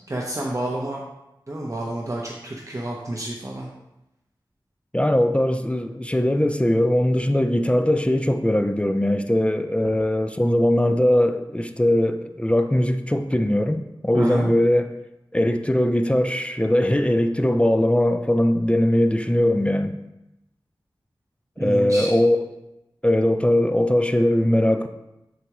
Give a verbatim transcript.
Gerçi sen bağlama, değil mi? Bağlama daha çok Türkiye halk müziği falan. Yani o tarz e, şeyleri de seviyorum. Onun dışında gitarda şeyi çok merak ediyorum. Yani işte e, son zamanlarda işte rock müzik çok dinliyorum. O yüzden Aha. böyle elektro gitar ya da elektro bağlama falan denemeyi düşünüyorum yani. E, İyiymiş. o evet o tarz, o tarz şeylere bir merakım